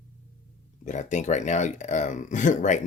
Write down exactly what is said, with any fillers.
But I think right now, um, right